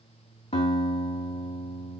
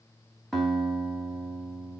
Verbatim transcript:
(no speech)